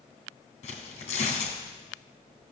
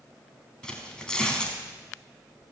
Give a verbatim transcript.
(no speech)